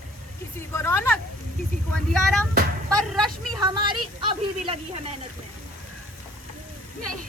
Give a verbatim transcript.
किसी को रौनक, किसी को अंधियारम, पर रश्मि हमारी अभी भी लगी है मेहनत में। नहीं,